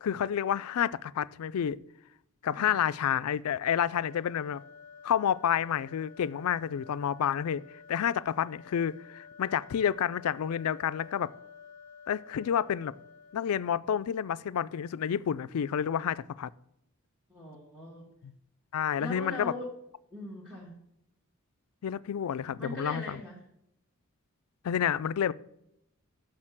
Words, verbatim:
คือเขาจะเรียกว่าห้าจักรพรรดิใช่ไหมพี่กับห้าราชาไอแต่ไอราชาเนี่ยจะเป็นแบบแบบเข้ามปลายใหม่คือเก่งมากๆแต่อยู่ตอนมปลายนะพี่แต่ห้าจักรพรรดิเนี่ยคือมาจากที่เดียวกันมาจากโรงเรียนเดียวกันแล้วก็แบบขึ้นชื่อว่าเป็นแบบนักเรียนมอต้นที่เล่นบาสเกตบอลเก่งที่สุดในญี่ปุ่นนะพี่เขาเลยเรียกว่าห้าจักรพรรดิอ๋อใช่แล้วทีนี้มันแล้วแล้วก็แบบอืมค่ะพี่รับพี่พูดก่อนเลยครับเดี๋ยวผมมันก็เล่าให้ฟังยังไงคะแล้วทีเนี้ยมันก็เลยแบบ